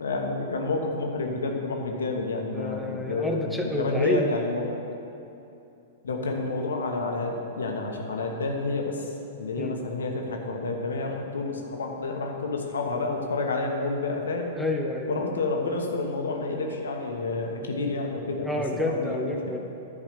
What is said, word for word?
كان موقف محرج بجد، محرج جامد يعني. كان ارض تشق كمان هي وبلعينه. يعني مو- لو كان الموضوع على على يعني عشان على قدها هي بس، اللي هي مثلا هي تضحك لوحدها، انما هي راحت تقول لاصحابها، راحت تقول لاصحابها بقى واتفرج عليها مليون بقى، فاهم؟ ايوه ايوه. وانا قلت ربنا يستر الموضوع ما يقلبش يعني آه، كبير يعني وكده، اه بس طبعا جد او لا. نكبر.